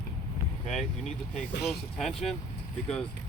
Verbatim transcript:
Okay, you need to pay close attention because